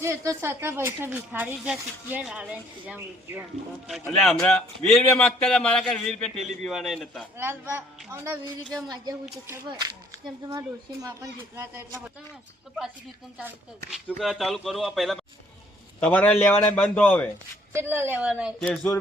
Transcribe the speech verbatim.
ये तो सत्ता पैसा भिखारी जा चुकिया लाले सीधा वीडियो એટલે હમણાં વીસ રૂપિયા માંગતા મારા કર વીસ રૂપિયા ઠેલી પીવાના નતા લાલબા અમને વીસ રૂપિયા માંગ્યા હું છે ખબર જેમ તમારા ડોશી માં પણ જેટલા હતા એટલા બતાવે તો પાછી દુકાન ચાલુ કરી તું કે ચાલુ કરો આ પહેલા તમારે લેવાના બંધ હવે કેટલા લેવાના તેરસો